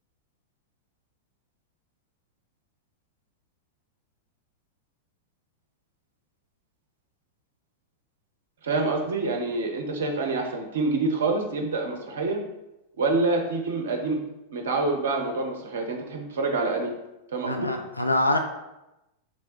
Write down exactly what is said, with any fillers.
فاهم قصدي؟ يعني انت شايف اني احسن تيم جديد خالص يبدا مسرحيه، ولا تيم قديم متعود بقى على موضوع المسرحيات؟ انت تحب تتفرج على اني؟ فاهم قصدي؟ انا انا ع-